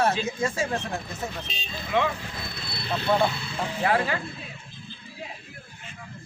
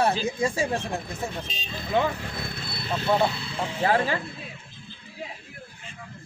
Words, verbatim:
SI பேசுறாரு SI பேசுறாரு hello தப்பாடா யாருங்க